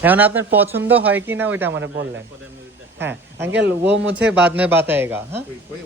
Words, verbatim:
এখন আপনার পছন্দ হয় কিনা ওইটা আমারে বললেন। হ্যাঁ अंकल वो मुझे बाद में बताएगा। हाँ